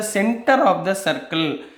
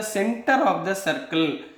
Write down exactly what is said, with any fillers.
center of the circle.